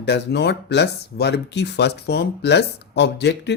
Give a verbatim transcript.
does not plus verb की first form plus object